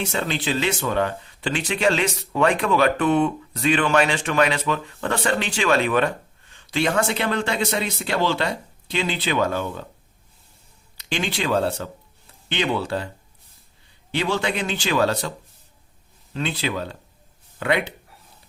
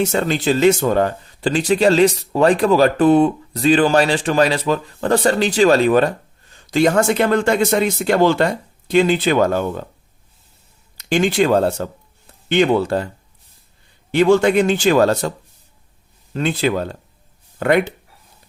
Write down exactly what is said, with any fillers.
Sir नीचे less हो रहा है, तो नीचे क्या लेस वाई कब होगा, to zero minus two minus four, मतलब सर नीचे वाली हो रहा है। तो यहां से क्या मिलता है कि सर इससे क्या बोलता है कि ये नीचे वाला होगा, ये नीचे वाला सब ये बोलता है, ये बोलता है कि नीचे वाला सब नीचे वाला, राइट।